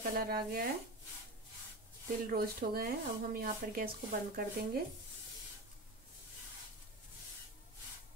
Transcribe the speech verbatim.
Colour आ गया है, तिल रोस्ट हो गए हैं। अब हम यहाँ पर गैस को बंद कर देंगे।